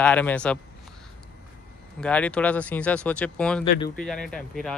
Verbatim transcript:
Car में सब। गाड़ी थोड़ा सा शीशा सोचे पहुँच दे ड्यूटी जाने टाइम, फिर आ